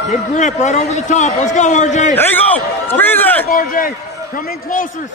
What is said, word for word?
Good grip, right over the top. Let's go, R J. There you go. Squeeze it. R J. Coming closer.